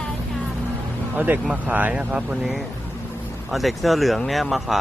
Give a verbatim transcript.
เอาเด็กมาขายนะครับวันนี้เอาเด็กเสื้อเหลืองเนี่ยมาขาย